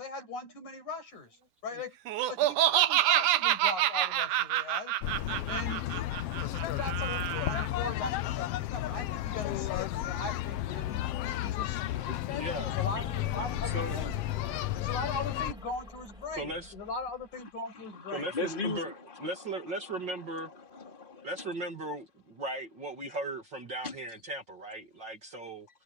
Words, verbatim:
they had one too many rushers, right? Like, like he blocked all the rushers they had. And that's a little bit more than I think you got to start. I think there's a lot of other things going through his brain. So there's a lot of other things going through his brain. So let's remember. Let's let's remember. Let's remember, right, what we heard from down here in Tampa, right? Like, so